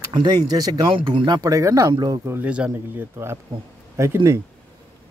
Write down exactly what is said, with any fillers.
नहीं, जैसे गांव ढूंढना पड़ेगा ना हम लोगों को ले जाने के लिए, तो आपको है कि नहीं।